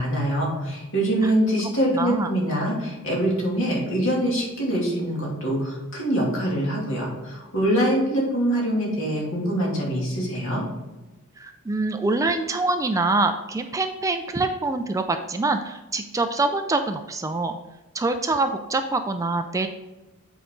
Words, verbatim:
많아요. 요즘은 디지털 그렇구나. 플랫폼이나 앱을 통해 의견을 쉽게 낼 수 있는 것도 큰 역할을 하고요. 온라인 플랫폼 활용에 대해 궁금한 점이 있으세요? 음, 온라인 청원이나 캠페인 플랫폼은 들어봤지만 직접 써본 적은 없어. 절차가 복잡하거나 내